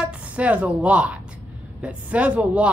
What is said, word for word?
That says a lot. That says a lot.